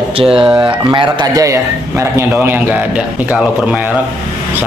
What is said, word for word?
Ada merek aja ya, mereknya doang yang nggak ada. Ini kalau bermerek